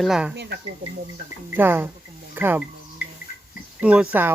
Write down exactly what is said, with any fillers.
ล่ะแม่ตะกูกระมุมตะกูครับครับงัวสาว